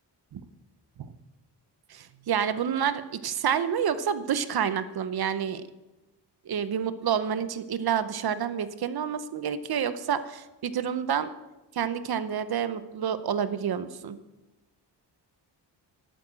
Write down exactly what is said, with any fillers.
Yani bunlar içsel mi yoksa dış kaynaklı mı? Yani e, bir mutlu olman için illa dışarıdan bir etkenin olması mı gerekiyor yoksa bir durumdan kendi kendine de mutlu olabiliyor musun?